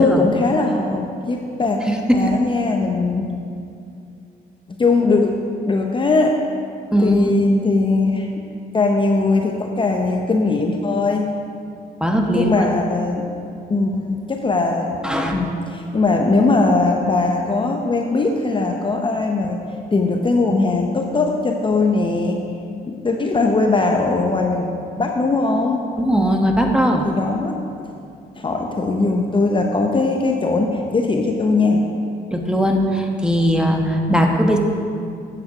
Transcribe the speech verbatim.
cũng khá là hợp với bà cả nha, mình chung được được á ừ. thì thì càng nhiều người thì có càng nhiều kinh nghiệm thôi. Quá hợp lý. Nhưng mà ừ, chắc là nhưng mà nếu mà bà có quen biết hay là có ai mà tìm được cái nguồn hàng tốt tốt cho tôi nè, tôi biết là quê bà ở ngoài Bắc đúng không? Đúng rồi, ngoài Bắc đó. Thì đó, hỏi thử giùm tôi là có cái cái chỗ giới thiệu cho tôi nha. Được luôn. Thì uh, bà cứ bây